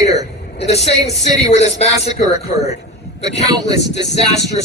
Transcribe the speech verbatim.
In the same city where this massacre occurred, the countless disastrous